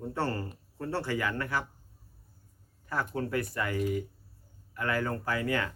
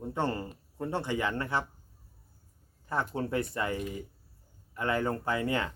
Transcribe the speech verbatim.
คุณต้องคุณต้องขยันนะครับถ้าคุณไปใส่อะไรลงไปเนี่ย